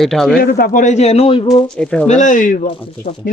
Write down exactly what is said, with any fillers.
এটা হবে, তারপরে এই যে এনো হইবো, এটা হবে, মেলা হইবো।